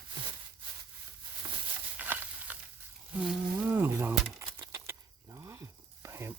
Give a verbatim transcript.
อืมพี่น้องน้องเห็น